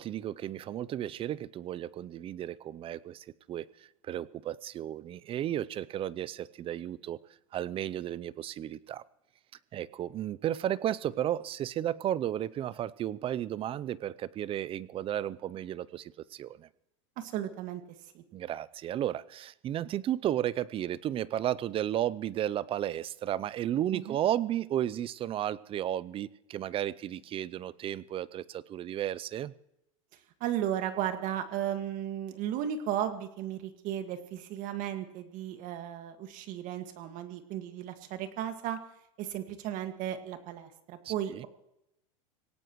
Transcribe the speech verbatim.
Ti dico che mi fa molto piacere che tu voglia condividere con me queste tue preoccupazioni e io cercherò di esserti d'aiuto al meglio delle mie possibilità. Ecco, mhmm, per fare questo però, se sei d'accordo, vorrei prima farti un paio di domande per capire e inquadrare un po' meglio la tua situazione. Assolutamente sì. Grazie. Allora, innanzitutto vorrei capire, tu mi hai parlato dell'hobby della palestra, ma è l'unico Mh-mh. hobby o esistono altri hobby che magari ti richiedono tempo e attrezzature diverse? Allora guarda, uhm, l'unico hobby che mi richiede fisicamente di, ehm, uscire insomma, di quindi di lasciare casa, è semplicemente la palestra. Poi Sì.